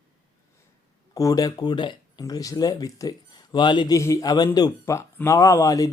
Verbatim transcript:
കൂടെ കൂടെ ഇംഗ്ലീഷിലെ വിത്ത്. വാലിദിഹി അവൻ്റെ ഉപ്പ, മഅ വാലിദി